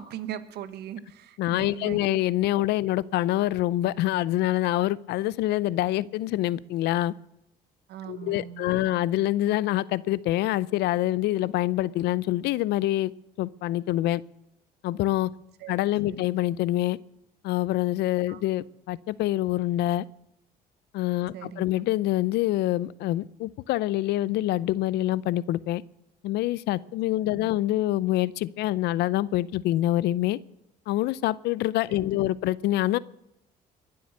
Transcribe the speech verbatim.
பாப்பீங்க போலயே! நான் ம். இல்லங்க. என்னைய விட என்னோட கணவர் ரொம்ப. அதனால தான் அவருக்கு அதுதான் சொன்னேன்ல இந்த டயட்டுன்னு சொன்னேன் பார்த்தீங்களா? அது ஆ ஆமாமா. அதுலேருந்து தான் நான் கத்துக்கிட்டேன். அது சரி அத வந்து இதில பயன்படுத்திக்கலான்னு சொல்லிட்டு, இது மாரி சொ பண்ணி தருவேன். அப்புறம் சரி, கடலை சரி. மிட்டாய் பண்ணி தருவேன். அப்புறம் இது ஆ. இது பச்சை பயிறு உருண்ட. ஆ சரிங்க. அப்புறமேட்டு இந்த வந்து அ உப்பு கடலையிலேயே வந்து லட்டு மாரியெல்லாம் பண்ணி குடுப்பேன். இந்த மாரி சத்து மிகுந்ததா வந்து முயற்சிப்பேன். அது நல்லா தான் போயிட்டுருக்கு இன்ன வரையுமே. அவனும் சாப்பிட்டுக்கிட்டு இருக்கான். எந்த ஒரு பிரச்சனையும் ஆனா